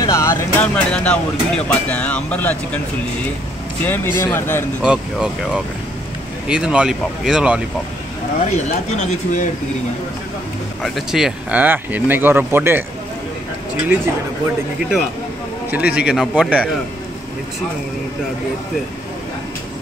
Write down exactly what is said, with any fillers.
ரெண்டு நாள் முன்னாடி தான்டா ஒரு வீடியோ பார்த்தேன் அம்பர்லா சிக்கன் சொல்லி சேம் இதே மாதிரி தான் இருந்தது. ஓகே ஓகே ஓகே இது லாலிபாப் இது லாலிபாப் எல்லாத்தையும் நகைச்சுவையாக எடுத்துக்கிறீங்க. அடிச்சு ஆ இன்னைக்கு ஒரு போட்டு சில்லி சிக்கனை போட்டு இங்கே கிட்ட வா சில்லி சிக்கனை போட்டேன் மிக்சிங் ஒன்று விட்டு அப்படி எடுத்து